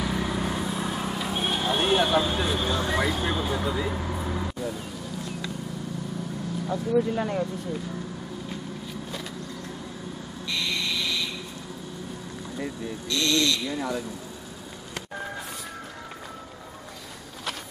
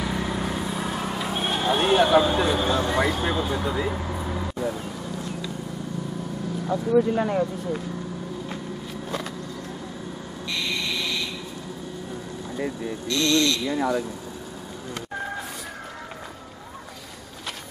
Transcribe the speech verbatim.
అది అట్లా white paper పెద్దది అప్పుడు జిల్లానే కదా తీసేది అంటే దీని గురించి అని ఆలోచించాను